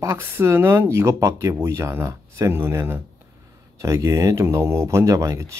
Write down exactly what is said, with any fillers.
박스는 이것밖에 보이지 않아, 쌤 눈에는. 자, 이게 좀 너무 번잡하니까